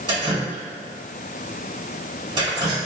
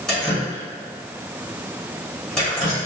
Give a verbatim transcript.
(no speech)